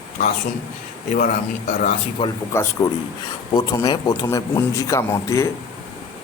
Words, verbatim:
আসুন এবার আমি রাশিফল প্রকাশ করি। প্রথমে প্রথমে পঞ্জিকা মতে